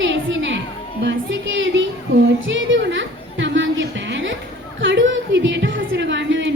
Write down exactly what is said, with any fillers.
ලේසි නෑ. බස් එකේදී කෝච්චියේදී උනත් තමන්ගේ පෑන කඩුවක් විදියට හසුරවන්න වෙනවා.